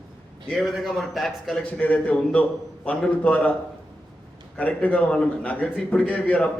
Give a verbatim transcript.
ఏ విధంగా మన tax collection ఏదైతే ఉందో పన్నుల ద్వారా కరెక్ట్గా మనం నాకు తెలిసి ఇప్పటికే వీఆర్